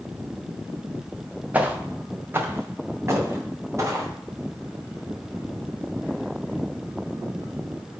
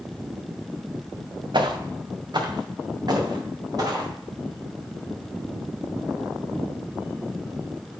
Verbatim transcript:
(no speech)